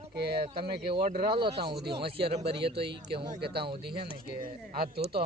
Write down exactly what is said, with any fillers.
કે તમે કે ઓર્ડર આલો તાં સુધી હોશિયાર રબરી હતો ઈ કે હું કે તાં સુધી છે ને કે હાથ ધોતો